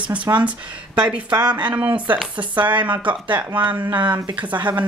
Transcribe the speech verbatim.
Christmas ones. Baby farm animals, that's the same. I got that one um, because I have